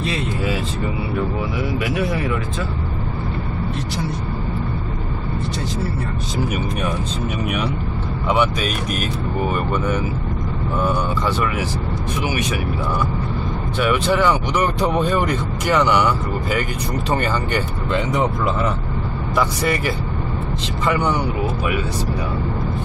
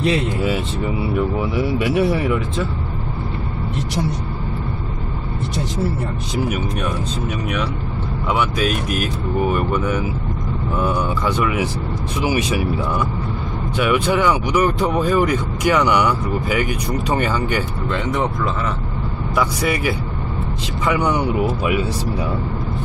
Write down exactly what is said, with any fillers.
예예. 예. 예, 지금 요거는 몇 년형이라고 그랬죠? 이천십육 년. 십육 년, 십육 년 아반떼 에이디. 그리고 요거는 어, 가솔린 수동 미션입니다. 자, 요 차량 무더기 터보 회오리 흡기 하나, 그리고 배기 중통에 한 개, 그리고 엔드머플러 하나, 딱 세 개, 십팔만 원으로 완료했습니다.